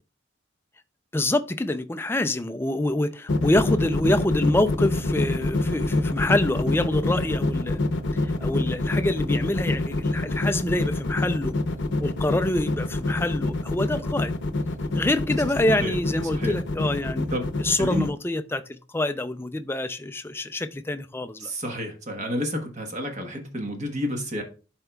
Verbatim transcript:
بالضبط كده، إنه يكون حازم و و و وياخد ال وياخد الموقف في في في محله أو ياخد الرأي أو ال أو ال الحاجة اللي بيعملها يعني الح الحزم ده يبقى في محله والقرار يبقى في محله، هو ده القائد. غير كده بقى صحيح، يعني زي ما قُلت صحيح. لك آه، يعني طب الصورة خلّيني النمطية بتاعة القائد أو المدير بقى ش ش ش شكل تاني خالص بقى. صحيح، صحيح. أنا لسه كنت هاسألك على حتّة المدير دي، بس